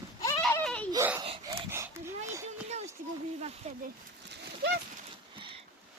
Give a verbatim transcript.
Ej! No i tu minąłeś tego grzyba wtedy. Jest!